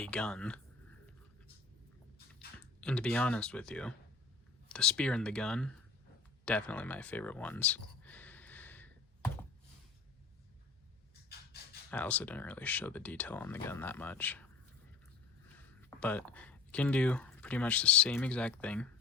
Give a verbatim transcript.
gun. And to be honest with you, the spear and the gun, definitely my favorite ones. I also didn't really show the detail on the gun that much. But you can do pretty much the same exact thing